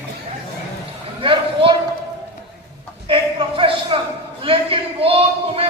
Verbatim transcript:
Therefore, एक professional, लेकिन वो तुम्हें